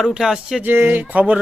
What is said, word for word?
আর উঠে আসছে যে খবর